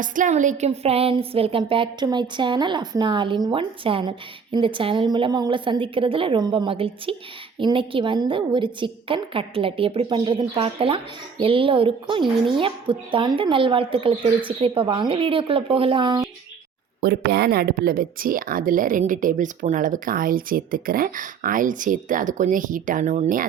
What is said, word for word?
अस्सलामु अलैकुम friends, welcome back to my channel अफना all in one channel. இந்த channel மூலமாக உங்களை சந்திக்கிறதுல ரொம்ப மகிழ்ச்சி. இன்றைக்கி வந்து ஒரு சிக்கன் கட்லட் எப்படி பண்ணுறதுன்னு பார்க்கலாம். எல்லோருக்கும் இனிய புத்தாண்டு நல்வாழ்த்துக்களை தெரிவிச்சுக்கிறேன். இப்போ வாங்க வீடியோக்குள்ளே போகலாம். ஒரு பேன் அடுப்பில் வச்சு அதில் ரெண்டு டேபிள் ஸ்பூன் அளவுக்கு ஆயில் சேர்த்துக்கிறேன். ஆயில் சேர்த்து அது கொஞ்சம் ஹீட் ஆன உடனே